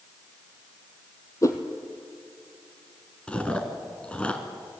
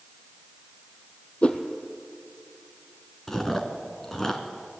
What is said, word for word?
(no speech)